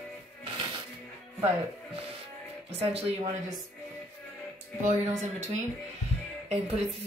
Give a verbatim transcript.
But essentially you want to just blow your nose in between and put it